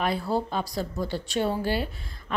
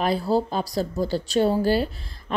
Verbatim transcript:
I hope आप सब बहुत अच्छे होंगे।